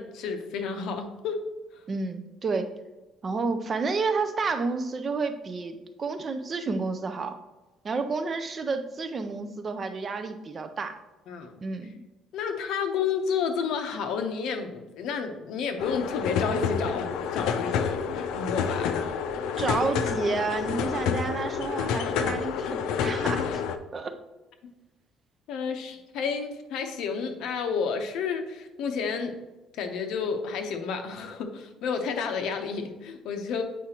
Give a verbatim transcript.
是非常好。嗯，对，然后反正因为它是大公司，就会比工程咨询公司好。你要是工程师的咨询公司的话，就压力比较大。嗯，嗯，那他工作这么好，你也那你也不用特别着急找找那个工作吧？着急啊，你想加拿大生活还是压力挺大的。嗯，是还还行啊，我是目前感觉就还行吧，没有太大的压力，我觉得。